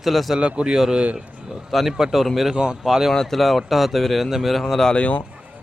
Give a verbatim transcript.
இடத்துல செல்லக்கூடிய ஒரு தனிப்பட்ட ஒரு மிருகம், பாலைவனத்தில் ஒட்டகத்தை தவிர எந்த மிருகங்களாலையும்